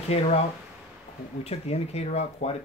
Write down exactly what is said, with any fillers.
Indicator out. We took the indicator out quite a